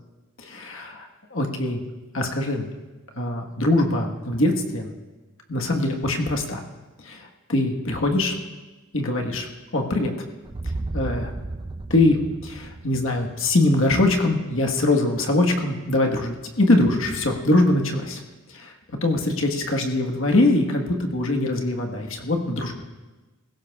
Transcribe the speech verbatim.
Окей. А скажи, а, дружба в детстве на самом деле очень проста. Ты приходишь и говоришь: "О, привет, э, ты, не знаю, с синим горшочком, я с розовым совочком, давай дружить". И ты дружишь. Всё, дружба началась. Потом вы встречаетесь каждый день во дворе, и как будто бы уже не разлей вода, и всё, вот мы дружим.